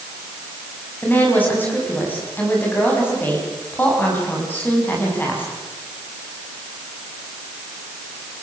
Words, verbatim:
The man was unscrupulous, and with the girl as a bait, Paul Armstrong soon had him fast.